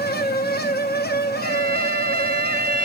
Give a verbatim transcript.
(no speech)